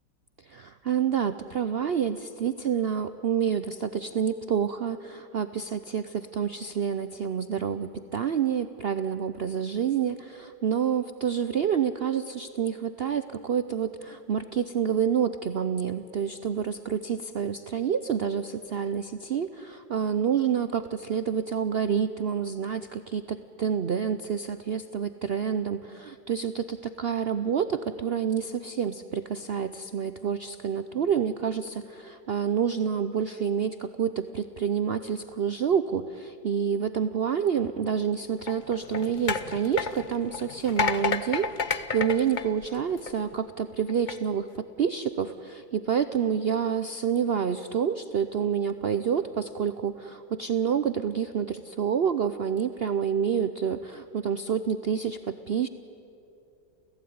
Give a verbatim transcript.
А, Да, ты права, я действительно умею достаточно неплохо а, писать тексты, в том числе на тему здорового питания, правильного образа жизни, но в то же время мне кажется, что не хватает какой-то вот маркетинговой нотки во мне. То есть, чтобы раскрутить свою страницу даже в социальной сети, а, нужно как-то следовать алгоритмам, знать какие-то тенденции, соответствовать трендам. То есть вот это такая работа, которая не совсем соприкасается с моей творческой натурой. Мне кажется, э, нужно больше иметь какую-то предпринимательскую жилку. И в этом плане, даже несмотря на то, что у меня есть страничка, там совсем мало людей, и у меня не получается как-то привлечь новых подписчиков, и поэтому я сомневаюсь в том, что это у меня пойдет, поскольку очень много других нутрициологов, они прямо имеют, э, ну, там, сотни тысяч подписчиков.